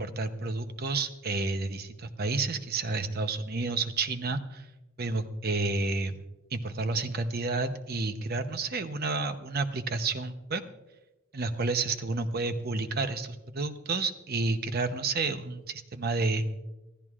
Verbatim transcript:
importar productos eh, de distintos países, quizá de Estados Unidos o China, podemos eh, importarlos en cantidad y crear, no sé, una, una aplicación web en las cuales este, uno puede publicar estos productos y crear, no sé, un sistema